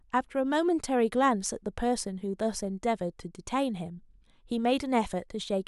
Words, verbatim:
After a momentary glance at the person who thus endeavoured to detain him, he made an effort to shake